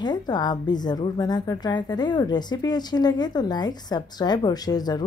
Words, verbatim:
है तो आप भी ज़रूर बनाकर ट्राई करें और रेसिपी अच्छी लगे तो लाइक, सब्सक्राइब और शेयर ज़रूर